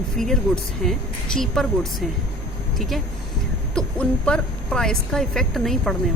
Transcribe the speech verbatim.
inferior goods हैं, cheaper goods हैं, ठीक है, तो उन पर प्राइस का इफेक्ट नहीं पड़ने